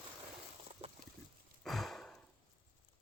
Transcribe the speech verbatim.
(no speech)